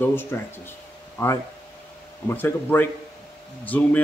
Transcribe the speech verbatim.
those stretches. All right, I'm gonna take a break, zoom in.